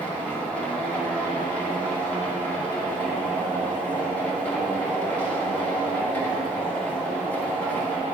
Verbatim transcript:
(no speech)